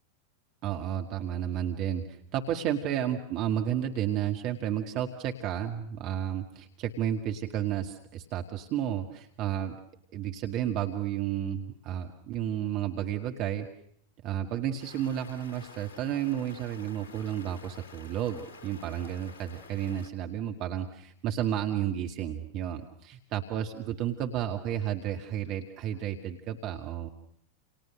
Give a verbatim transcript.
Oo, tama naman din. Tapos siyempre ang, ah, maganda din na siyempre mag self-check ka, um, check mo yung physical na s status mo. Ah, ibig sabihin bago yung, ah, yung mga bagay-bagay, ah, 'pag nagsisimula ka ng ma-stress, tanungin mo yung sarili mo, "Kulang ba ako sa tulog?" Yung parang gano'n kasi kanina sinabi mo parang masama ang iyong gising, yun. Tapos gutom ka ba o kaya hydra hyrat hydrated ka ba? Oh,